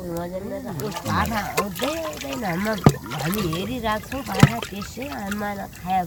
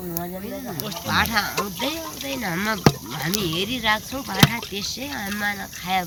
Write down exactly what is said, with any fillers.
पाठा हुँदै हुँदैन हामी हेरिरहेको छौँ पाठा त्यसै आमालाई खायो